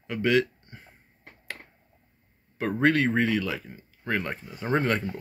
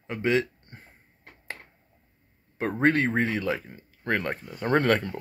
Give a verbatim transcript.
a bit. But really, really liking it. Really liking this. I'm really liking both.